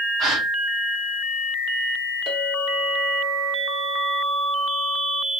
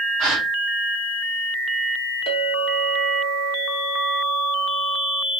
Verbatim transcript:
(no speech)